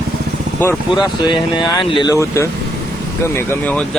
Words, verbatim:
भरपूर असं ह्याने आणलेलं होतं, कमी कमी होत